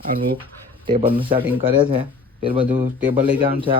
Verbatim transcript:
આ ટેબલનું સેટિંગ કરે છે. ફેર બધું ટેબલ લઈ જવાનું છે